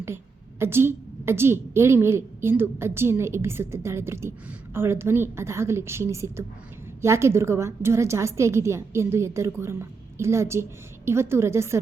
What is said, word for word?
ಅಜ್ಜಿ ಅಜ್ಜಿ ಹೇಳಿ ಮೇಲೆ ಎಂದು ಅಜ್ಜಿಯನ್ನು ಎಬ್ಬಿಸುತ್ತಿದ್ದಾಳೆ ಧೃತಿ. ಅವಳ ಧ್ವನಿ ಅದಾಗಲೇ ಕ್ಷೀಣಿಸಿತ್ತು. ಯಾಕೆ ದುರ್ಗವ್ವ, ಜ್ವರ ಜಾಸ್ತಿ ಆಗಿದೆಯಾ ಎಂದು ಎದ್ದರು ಗೌರಮ್ಮ. ಇಲ್ಲ ಅಜ್ಜಿ, ಇವತ್ತು ರಜಾ ಸರ್